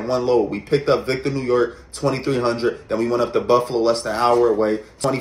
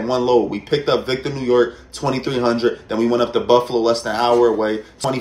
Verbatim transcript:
One load. We picked up Victor, New York, twenty-three hundred. Then we went up to Buffalo, less than an hour away, twenty